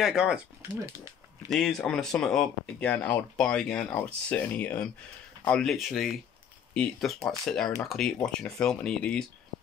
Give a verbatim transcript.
Yeah, guys, these I'm gonna sum it up again. I would buy again. I would sit and eat them. I'll literally eat, just like sit there and I could eat watching a film and eat these.